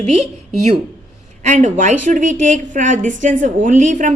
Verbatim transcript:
be u. And why should we take from distance only from